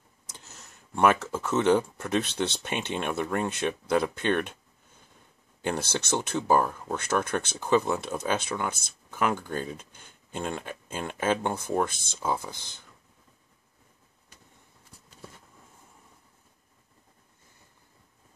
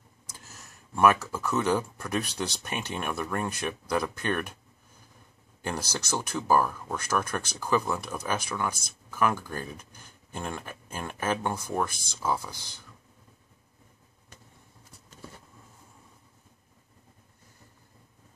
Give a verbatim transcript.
Mike Okuda produced this painting of the ring ship that appeared in the six oh two bar, where Star Trek's equivalent of astronauts congregated in an in Admiral Forrest's office.